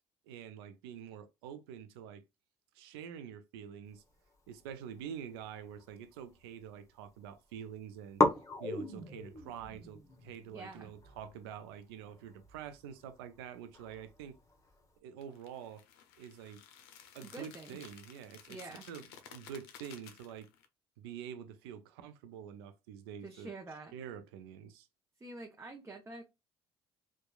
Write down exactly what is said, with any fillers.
and like being more open to like sharing your feelings, especially being a guy where it's like it's okay to like talk about feelings, and you know it's okay to cry, it's okay to like Yeah. you know talk about like you know if you're depressed and stuff like that, which like I think it overall is like a Good good thing. thing. Yeah, it's, it's Yeah. such a good thing to like be able to feel comfortable enough these days To to share that. share opinions. See, like I get that